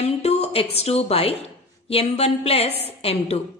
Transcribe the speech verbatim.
m two x two by m one plus m two.